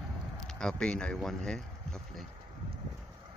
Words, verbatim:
Appay na one है अपने